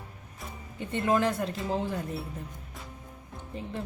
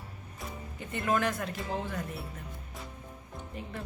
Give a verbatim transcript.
किती लोण्यासारखी मऊ झाली एकदम एकदम